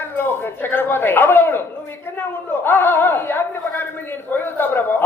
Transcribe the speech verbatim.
అవునవును నువ్వు ఇక్కడనే ఉండు ఈ యాత్రి ప్రకారం నేను పోయి వస్తా ప్రభు.